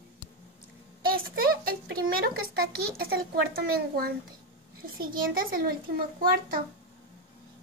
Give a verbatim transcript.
Este, el primero que está aquí, es el cuarto menguante. El siguiente es el último cuarto.